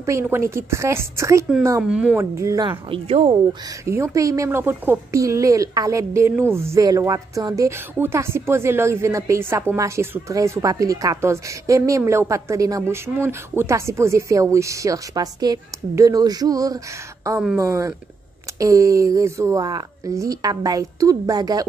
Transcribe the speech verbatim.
pays nous connaît qui très strict dans monde là. Yo, yon pays même là pour copiler à l'aide de nouvelles ou attendez ou t'as supposé l'arriver dans pays ça pour marcher sous treize ou pas pile quatorze et même là ou pas attendre dans bouche monde ou t'as supposé faire recherche parce que de nos jours um, et réseau a li a bay toute bagaille